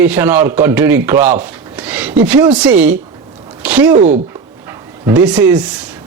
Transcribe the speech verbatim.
or quadratic graph. If you see cube, this is